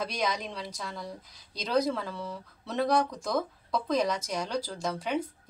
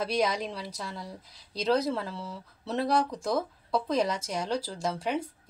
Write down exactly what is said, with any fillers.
అవి all in one channel. ఈరోజు మనము మునగాకుతో పప్పు ఎలా చేయాలో చూద్దాం ఫ్రెండ్స్.